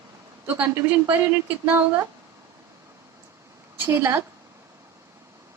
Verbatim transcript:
तो contribution per unit कितना होगा, छह लाख